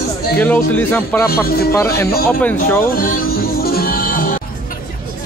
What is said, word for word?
que lo utilizan para participar en Open Show.